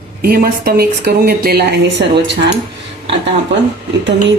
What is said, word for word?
हे मस्त मिक्स करून घेतलेलं आहे सर्व छान. आता आपण इथं मी